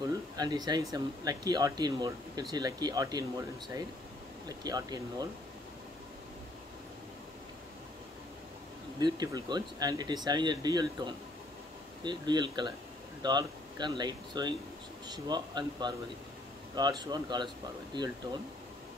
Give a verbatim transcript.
and is having some lucky R T N mode. You can see lucky R T N mode inside, lucky R T N mode. Beautiful coach, and it is having a dual tone, see, dual color, dark and light, showing Shiva and Parvati, Lord Shiva and Goddess Parvati, dual tone.